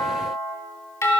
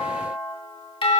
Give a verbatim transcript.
(no speech)